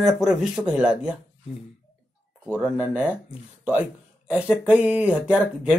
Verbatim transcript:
ने पूरे विश्व को हिला दिया कोरोना ने। तो ऐसे कई हथियार